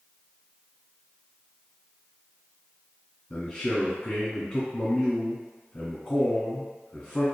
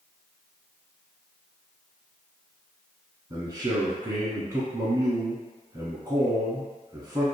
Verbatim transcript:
And the sheriff came and took my mule and my corn and front